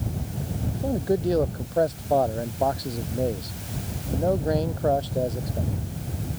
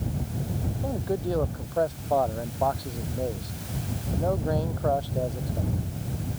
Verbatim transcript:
and a good deal of compressed fodder and boxes of maize, but no grain crushed as expected.